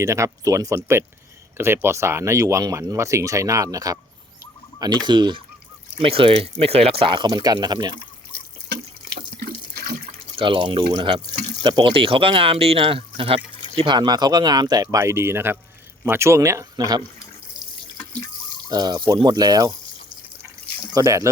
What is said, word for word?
นะครับสวนฝนเป็ดเกษตรปลอดสารนะอยู่วังหมันวัดสิงห์ชัยนาทนะครับอันนี้คือไม่เคยไม่เคยรักษาเขาเหมือนกันนะครับเนี่ยก็ลองดูนะครับแต่ปกติเขาก็งามดีนะนะครับที่ผ่านมาเขาก็งามแตกใบดีนะครับมาช่วงเนี้ยนะครับเอ่อฝนหมดแล้วก็แดดเริ่ม